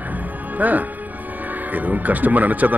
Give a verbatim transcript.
இது கஷ்டமா நினைச்சா